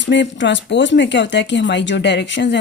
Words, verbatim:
इसमें ट्रांसपोज में क्या होता है कि हमारी जो डायरेक्शंस हैं